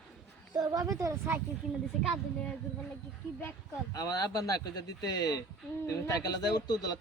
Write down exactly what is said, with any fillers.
তোর বাবা তোর সাইকেল কিনে দিছে কাঁদলে ঘুরবার লাগি কি ব্যাক কল আমার আব্বা না কইতা দিতে তুমি সাইকেলে যাই উঠতো